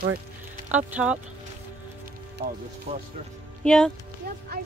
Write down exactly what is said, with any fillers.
for it. Up top. Oh, this cluster? Yeah. Yep, I